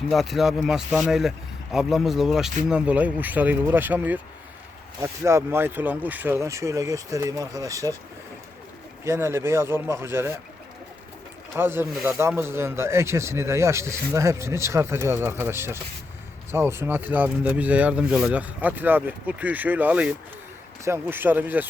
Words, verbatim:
Şimdi Atilla abim hastaneyle ablamızla uğraştığından dolayı kuşlarıyla uğraşamıyor. Atilla abime ait olan kuşlardan şöyle göstereyim arkadaşlar. Geneli beyaz olmak üzere hazırını da, damızlığında, ekesini de, yaşlısını da hepsini çıkartacağız arkadaşlar. Sağ olsun Atilla abim de bize yardımcı olacak. Atilla abi kutuyu şöyle alayım. Sen kuşları bize